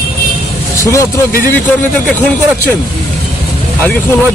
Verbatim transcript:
শুধুমাত্র বিজেপি কর্মীদেরকে খুন করাচ্ছেন। আজকে খুন